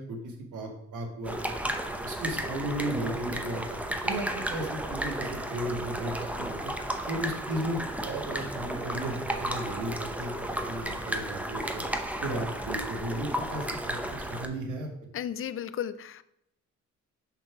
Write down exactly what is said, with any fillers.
छोटी-सी पाक पाक हुआ करती थी, उसके सामने ही नमाज़ हुआ करती थी। तो आप कुछ ऐसी चीज़ें जैसे पेड़ पौधे होते हैं, तो उस चीज़ में बहुत ज़्यादा काम करने होते हैं, नहीं होते हैं, परेशान करते रहते हैं। फिर आप बोलते हो, ये तो ऐसी कहानी है आपके पास? अ, जी, बिल्कुल।